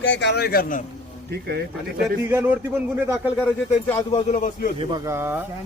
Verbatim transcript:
काय कारवाई करणार? ठीक आहे, आणि त्या तिघांवरती पण गुन्हे दाखल करायचे, त्यांच्या आजूबाजूला बसले होते बघा.